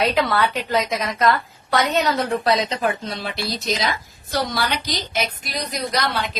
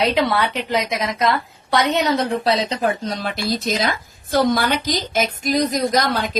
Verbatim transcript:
బయట మార్కెట్ లో అయితే గనక పదిహేను వందల రూపాయలు అయితే పడుతుంది అనమాట ఈ చీర. సో మనకి ఎక్స్క్లూజివ్ గా మనకి